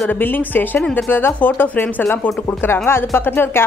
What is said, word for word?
ஒரு billing station. இந்த இடத்துல தான் ஃபோட்டோ ஃப்ரேம்ஸ் எல்லாம் போட்டு கொடுக்குறாங்க. அது பக்கத்தில் ஒரு